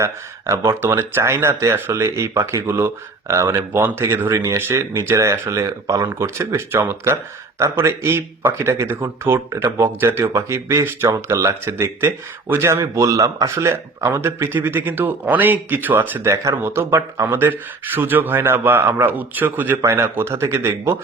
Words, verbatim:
বর্তমানে চায়নাতে আসলে এই পাখিগুলো মানে বন থেকে ধরে নিয়ে এসে নিজেরাই আসলে পালন করছে, বেশ চমৎকার। তারপরে এই পাখিটাকে দেখুন, ঠোঁট, এটা বক জাতীয় পাখি, বেশ চমৎকার লাগছে দেখতে। ওই যে আমি বললাম আসলে আমাদের পৃথিবীতে কিন্তু অনেক কিছু আছে দেখার মতো, বাট আমাদের সুযোগ হয় না বা আমরা উৎস খুঁজে পাই না কোথা থেকে দেখবো।